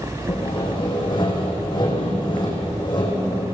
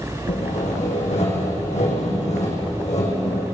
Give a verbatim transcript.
(no speech)